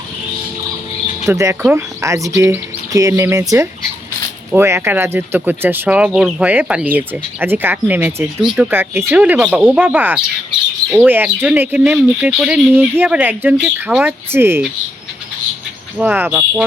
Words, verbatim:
তো দেখো আজকে কে নেমেছে, ও একা রাজত্ব করছে, সব ওর ভয়ে পালিয়েছে। আজকে কাক নেমেছে, দুটো কাক এসে ওলে বাবা, ও বাবা ও একজন এখানে মুখে করে নিয়ে গিয়ে আবার একজনকে খাওয়াচ্ছে। বাবা